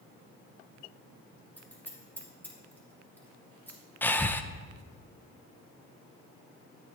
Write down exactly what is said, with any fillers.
(no speech)